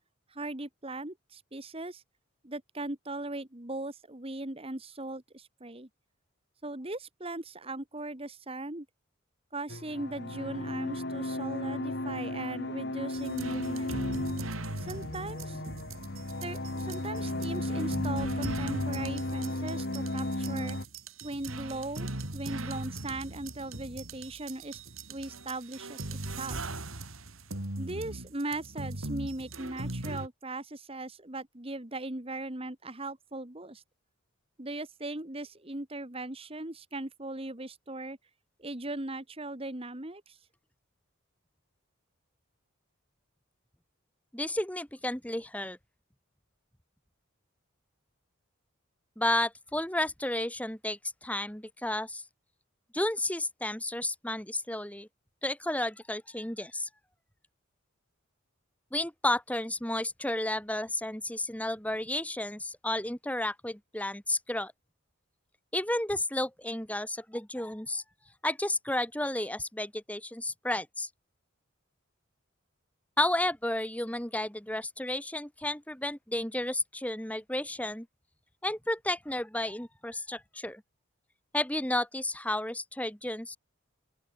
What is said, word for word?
Hardy plant species that can tolerate both wind and salt spray. So these plants anchor the sand, causing the dune arms to solidify and reducing movement. Sometimes there, sometimes teams install contemporary fences to capture wind blow, wind-blown sand until vegetation is reestablishes itself. These methods mimic natural processes but give the environment a helpful boost. Do you think these interventions can fully restore aging natural dynamics? They significantly help, but full restoration takes time because dune systems respond slowly to ecological changes. Wind patterns, moisture levels, and seasonal variations all interact with plants' growth. Even the slope angles of the dunes adjust gradually as vegetation spreads. However, human guided restoration can prevent dangerous dune migration and protect nearby infrastructure. Have you noticed how restored dunes